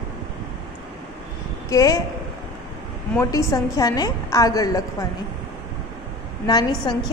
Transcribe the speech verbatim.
કે મોટી સંખ્યાને આગળ લખવાની, નાની સંખ્યા